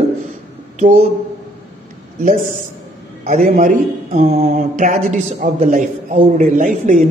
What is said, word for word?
throw less அதே மாதிரி tragedies of the life அவருடைய லைஃப்ல